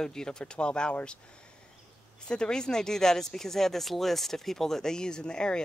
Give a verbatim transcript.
you know, for twelve hours. He said the reason they do that is because they have this list of people that they use in the area.